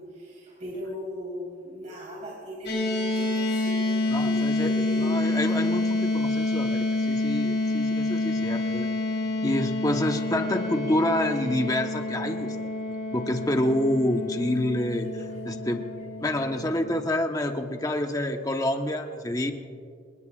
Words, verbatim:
Pero nada, tiene... No, o sea, no hay, hay, hay mucho que conocer en Sudamérica, sí, sí, sí, sí, eso sí es cierto. Y después es tanta cultura diversa que hay, o sea, lo que es Perú, Chile, este, bueno, Venezuela ahorita está medio complicado, yo sé, Colombia, C E D I C,